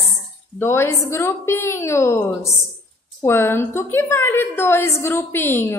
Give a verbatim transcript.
Dois grupinhos. Quanto que vale dois grupinhos?